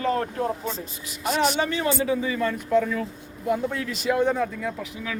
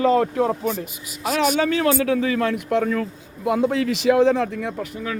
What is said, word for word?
ഒറ്റ ഉറപ്പുണ്ട്. അത് അല്ലമ്മയും വന്നിട്ട് എന്ത് തീരുമാനിച്ചു പറഞ്ഞു വന്നപ്പോൾ ഈ വിഷയാവതരണം നടത്തി ഇങ്ങനെ പ്രശ്നങ്ങൾ